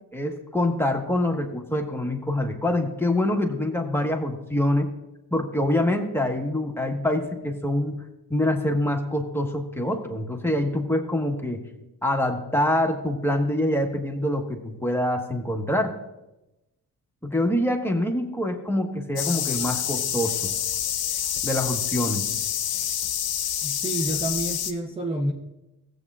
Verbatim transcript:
es contar con los recursos económicos adecuados. Y qué bueno que tú tengas varias opciones, porque obviamente hay, hay países que son, tienden a ser más costosos que otros. Entonces ahí tú puedes como que adaptar tu plan de vida ya dependiendo de lo que tú puedas encontrar. Porque yo diría que México es como que sería como que el más costoso de las opciones. Sí, yo también pienso lo mismo.